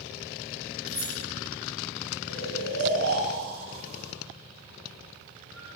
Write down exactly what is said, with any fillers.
(no speech)